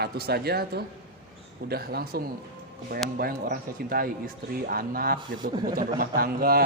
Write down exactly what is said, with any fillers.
Satu saja tuh udah langsung kebayang-bayang orang saya cintai, istri, anak gitu, kebutuhan rumah tangga.